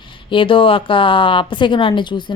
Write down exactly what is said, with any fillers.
ఏదో ఒక అపశకునాన్ని చూసిన